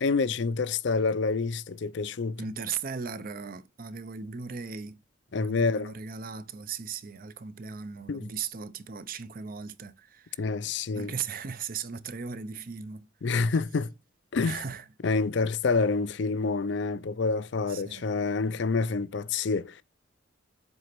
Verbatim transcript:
E invece Interstellar l'hai visto? Ti è piaciuto? Interstellar, eh, avevo il Blu-ray, È me l'hanno vero. regalato, sì sì, al compleanno, l'ho visto tipo cinque volte, Eh anche sì. se, se sono tre ore di film. Eh, Interstellar è un filmone, eh, poco da fare, Sì. cioè anche a me fa impazzire.